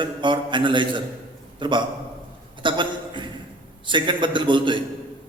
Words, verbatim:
और ॲनालायझर. तर बा आता आपण सेकंडबद्दल बोलतोय.